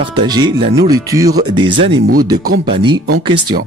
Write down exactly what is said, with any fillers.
partager la nourriture des animaux de compagnie en question.